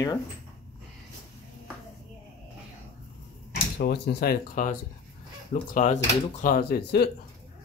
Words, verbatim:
Here. So what's inside the closet? Look closet, little closet.